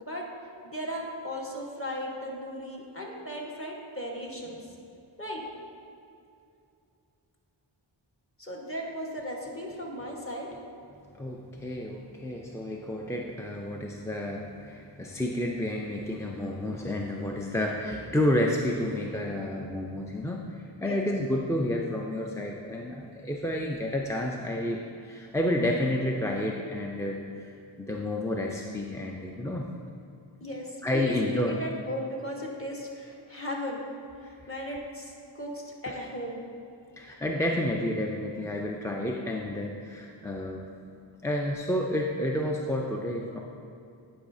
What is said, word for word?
But there are also fried, tandoori, and pan fried variations, right? So that was the recipe from my side. Okay, okay. So I got it. Uh, what is the uh, secret behind making a momos, and what is the true recipe to make a uh, momos? You know, and it is good to hear from your side. And if I get a chance, I I will definitely try it and uh, the momo recipe. And you know, Yes, I please make enjoy. it at home because it tastes heaven when it's cooked at home. Uh, definitely, definitely, I will try it. And uh, uh, and so it it was for today.